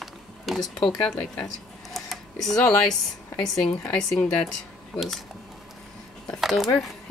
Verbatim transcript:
You just poke out like that. This is all ice, icing, icing that was left over.